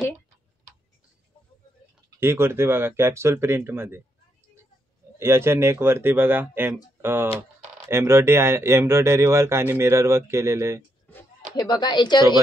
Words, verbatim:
ही कुर्ती बघा capsule print मध्ये, याच्या नेक वरती बघा एम एम्ब्रॉयडरी एम्ब्रॉयडरी वर्क आणि मिरर वर्क केलेले. हे बघा याच्या